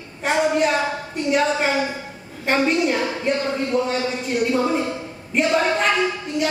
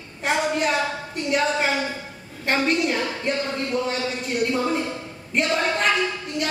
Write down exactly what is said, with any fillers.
Kalau dia tinggalkan kambingnya, dia pergi buang air kecil lima menit, dia balik lagi tinggal